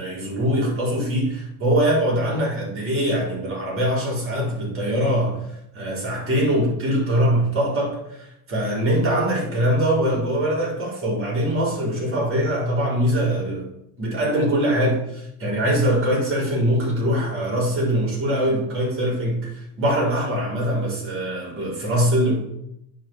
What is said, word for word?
يزوروه يخلصوا فيه. فهو يبعد عنك قد ايه يعني؟ بالعربيه عشر ساعات، بالطياره آه، ساعتين، وبتطير الطياره ببطاقتك. فان انت عندك الكلام ده جوه جوه بلدك تحفه. وبعدين مصر بشوفها فيها طبعا ميزه، بتقدم كل حاجه. يعني عايز كايت سيرفنج، ممكن تروح آه، راس سدر، مشهوره قوي بالكايت سيرفنج. البحر الاحمر عامه، بس آه، في راس سدر